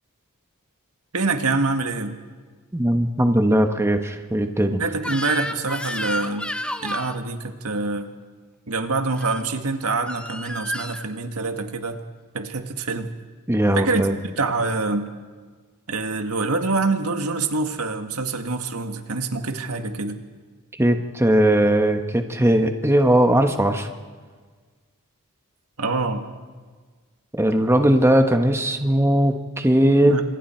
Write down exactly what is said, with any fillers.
فينك يا عم عامل ايه؟ نعم، الحمد لله بخير. ايه الدنيا؟ فاتك امبارح بصراحة ال- القعدة دي كانت جنب بعد ما خ- مشيت انت قعدنا وكملنا وسمعنا فيلمين تلاتة كده، كانت حتة فيلم. يا فاكر الفيلم ولاد. بتاع آه، اللي هو- الواد اللي هو عامل دور جون سنو في مسلسل جيم اوف ثرونز، كان اسمه كيت حاجة كده. كيت آه، كيت هي ايه اه عارفه عارفه. اه. الراجل ده كان اسمه كيت.